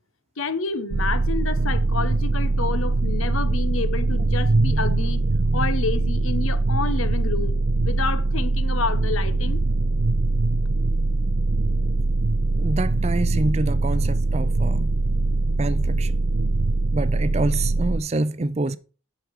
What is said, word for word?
Can you imagine the psychological toll of never being able to just be ugly or lazy in your own living room without thinking about the lighting? That ties into the concept of uh, pan fiction, but it also self-imposed.